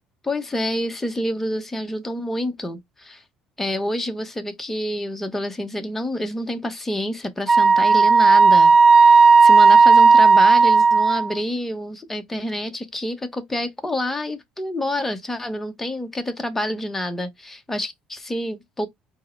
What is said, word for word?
Pois é, esses livros assim ajudam muito. É, hoje você vê que os adolescentes eles não, eles não têm paciência para sentar e ler nada. Se mandar fazer um trabalho, eles vão abrir os- a internet aqui, vai copiar e colar e vai embora, sabe? Não tem, não quer ter trabalho de nada. Eu acho que se